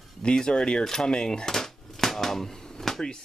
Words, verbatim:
these already are coming um, pre